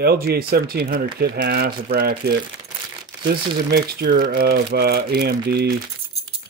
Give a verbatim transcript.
L G A seventeen hundred kit has a bracket. This is a mixture of uh, A M D